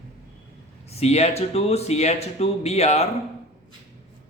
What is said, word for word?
C H two C H two B R